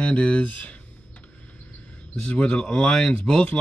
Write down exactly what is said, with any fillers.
And is this is where the lines, both